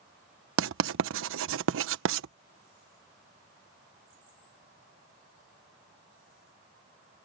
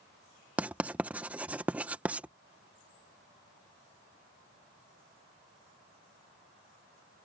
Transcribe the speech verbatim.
(no speech)